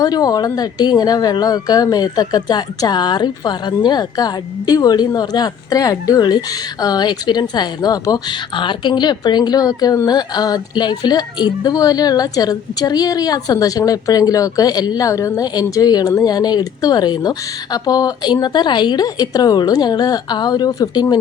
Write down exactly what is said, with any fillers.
ഒരു ഓളം തട്ടി ഇങ്ങനെ വെള്ളമൊക്കെ മേത്തൊക്കെ ചാറി പറഞ്ഞ് ഒക്കെ അടിപൊളി എന്ന് പറഞ്ഞാൽ അത്രയും അടിപൊളി എക്സ്പീരിയൻസ് ആയിരുന്നു. അപ്പോൾ ആർക്കെങ്കിലും എപ്പോഴെങ്കിലും ഒക്കെ ഒന്ന് ലൈഫിൽ ഇതുപോലെയുള്ള ചെറു ചെറിയ ചെറിയ സന്തോഷങ്ങൾ എപ്പോഴെങ്കിലുമൊക്കെ എല്ലാവരും ഒന്ന് എൻജോയ് ചെയ്യണമെന്ന് ഞാൻ എടുത്തു പറയുന്നു. അപ്പോൾ ഇന്നത്തെ റൈഡ് ഇത്രയേ ഉള്ളൂ. ഞങ്ങൾ ആ ഒരു ഫിഫ്റ്റീൻ മിനിറ്റ്